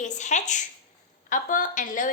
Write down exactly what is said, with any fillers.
is H, upper and lower